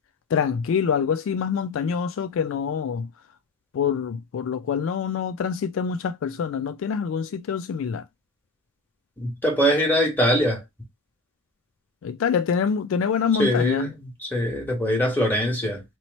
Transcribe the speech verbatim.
Tranquilo, algo así más montañoso que no, por, por lo cual no, no transiten muchas personas. ¿No tienes algún sitio similar? Te puedes ir a Italia. Italia tiene, mu- tiene buenas Sí, montañas. sí, te puedes ir a Florencia.